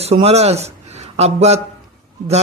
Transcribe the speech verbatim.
सुमारास अपघात